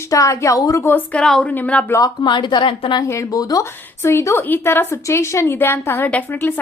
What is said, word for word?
ಇಷ್ಟ ಆಗಿ ಅವ್ರಿಗೋಸ್ಕರ ಅವರು ನಿಮ್ಮನ್ನ ಬ್ಲಾಕ್ ಮಾಡಿದ್ದಾರೆ ಅಂತ ನಾನು ಹೇಳ್ಬಹುದು. ಸೊ ಇದು ಈ ತರ ಸಿಚುಯೇಷನ್ ಇದೆ ಅಂತ ಅಂದ್ರೆ ಡೆಫಿನೆಟ್ಲಿ